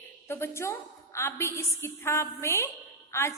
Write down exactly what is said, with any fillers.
तो बच्चों आप भी इस किताब में आज